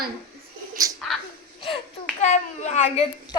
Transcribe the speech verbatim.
तू काय मागे